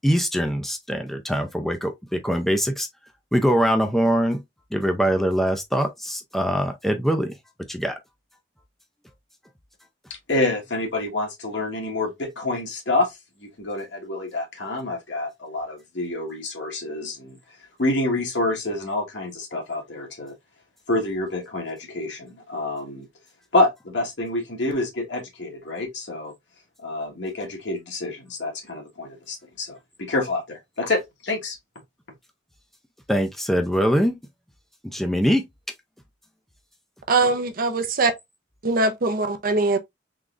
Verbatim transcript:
Eastern Standard Time for Wake Up Bitcoin Basics. We go around the horn, give everybody their last thoughts. Uh, Ed Willie, what you got? If anybody wants to learn any more Bitcoin stuff, you can go to ed willie dot com. I've got a lot of video resources and reading resources and all kinds of stuff out there to further your Bitcoin education. Um, but the best thing we can do is get educated, right? So uh, make educated decisions. That's kind of the point of this thing. So be careful out there. That's it. Thanks. Thanks, Ed Willie. Jiminique? Um, I would say do not put more money in